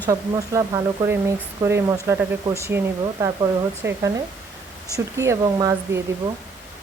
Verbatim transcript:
সব মশলা ভালো করে মিক্স করে এই মশলাটাকে কষিয়ে নিব। তারপরে হচ্ছে এখানে শুটকি এবং মাছ দিয়ে দিব।